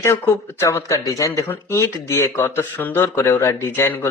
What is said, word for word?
এটাও খুব চমৎকার ডিজাইন। দেখুন ইট দিয়ে কত সুন্দর করে ওরা ডিজাইন